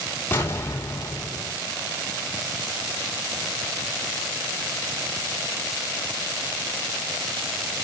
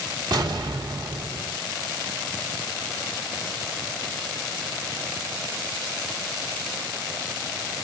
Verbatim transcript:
(no speech)